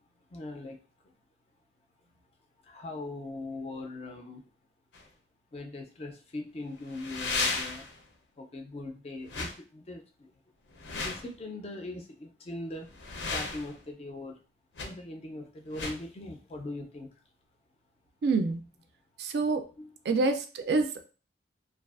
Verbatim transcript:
uh, like how or um, where does stress fit into your uh, okay good day? Is it, the, is it in the is it's in the starting of the day or at the ending of the day or in between? What do you think? Hmm. So rest is